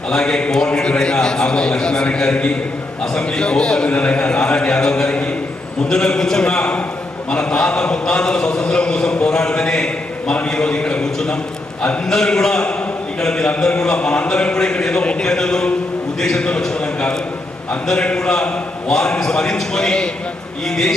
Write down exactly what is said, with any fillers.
అలాగే కోఆర్డినేటర్ అయిన ఆగో లక్ష్మీనారాయణ గారికి, అసెంబ్లీ కోఆర్డినేటర్ అయిన నారాయణ యాదవ్ గారికి, ముందుగా కూర్చున్న మన తాత ముత్తాతల స్వతంత్రం కోసం పోరాడితేనే మనం ఈ రోజు ఇక్కడ కూర్చున్నాం. అందరూ కూడా ఇక్కడ మీరందరూ కూడా మనందరం కూడా ఇక్కడ ఏదో ముఖ్యతలు ఉద్దేశంతో వచ్చుకున్నాం కాదు, అందరం కూడా వారిని స్మరించుకొని ఈ దేశ